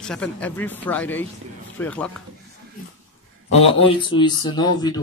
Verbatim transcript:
It's happened every Friday, three o'clock. O Ojcu i Synowi